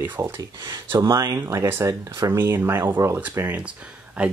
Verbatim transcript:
faulty. So mine, like I said, for me and my overall experience, I